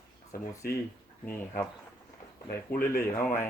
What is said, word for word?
สมูทซี่นี่ครับได้คูเลเล่เข้ามา